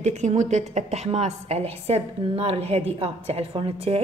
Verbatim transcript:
درت لي مده التحماص على حساب النار الهادئه تاع الفرن تاعي.